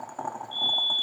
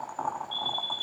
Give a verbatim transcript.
(no speech)